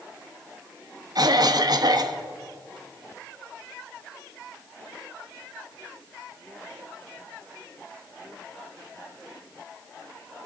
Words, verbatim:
(no speech)